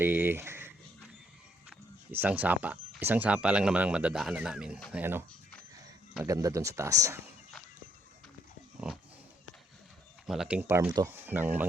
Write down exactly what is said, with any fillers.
Eh, isang sapa. Isang sapa lang naman ang madadaanan namin. Ayan o. Maganda dun sa taas. Oh. Malaking farm to ng